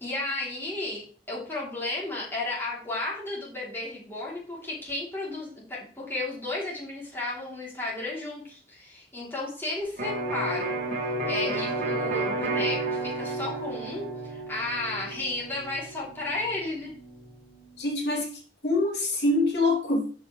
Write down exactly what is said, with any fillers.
E aí, o problema era a guarda do bebê reborn, porque quem produz, porque os dois administravam o Instagram juntos. Então, se eles separam é, e o boneco fica só com um, a renda vai só para ele, né? Gente, mas como assim? Que loucura!